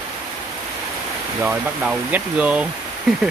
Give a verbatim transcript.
Rồi bắt đầu get go.